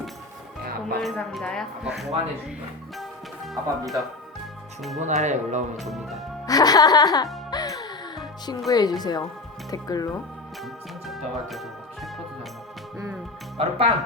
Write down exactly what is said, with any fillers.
보물 상자야? 아빠 보관해 줄 거야. 아빠 믿어. 중고나라에 올라오면 됩니다. 신고해 주세요 댓글로. 상습 나갈 때도 뭐 킥보드 잡아. 응. 바로 빵.